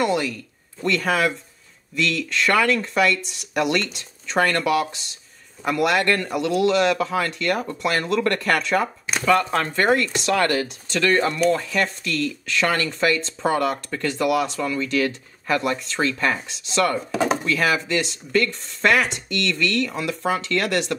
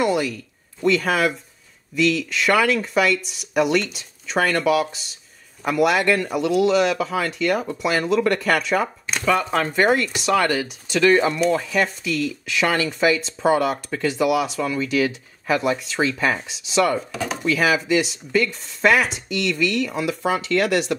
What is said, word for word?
Finally, we have the Shining Fates Elite Trainer Box. I'm lagging a little uh, behind here. We're playing a little bit of catch-up, but I'm very excited to do a more hefty Shining Fates product because the last one we did had like three packs. So, we have this big fat Eevee on the front here. There's the